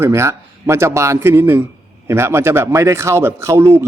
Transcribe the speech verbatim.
เห็นไหมฮะมันจะบานขึ้นนิดนึงเห็นไหมฮะมันจะแบบไม่ได้เข้าแบบเข้ารูป